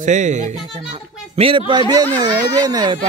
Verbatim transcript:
Sí. Mire, pues ahí viene, ahí viene.